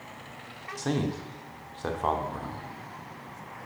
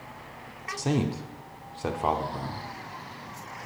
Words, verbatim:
"Saint," said Father Brown.